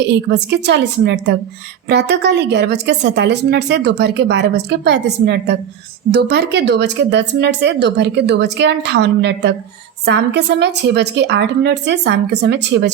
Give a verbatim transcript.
एक बज के चालीस मिनट तक, प्रातःकाल ग्यारह बज के सैंतालीस मिनट से दोपहर के बारह बज के पैंतीस मिनट तक, दोपहर के दो बज के दस मिनट से दोपहर के दो बज के अंठावन मिनट तक, शाम के समय छः बज के आठ मिनट से शाम के समय छः बज